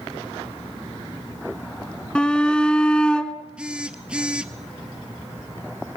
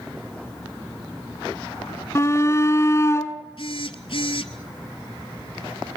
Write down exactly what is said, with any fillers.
(no speech)